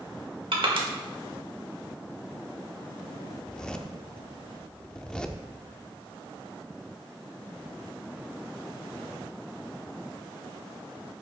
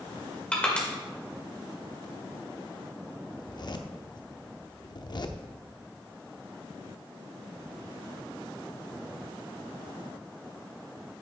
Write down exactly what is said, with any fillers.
(no speech)